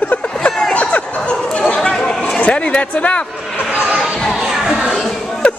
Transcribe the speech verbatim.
Teddy, that's enough.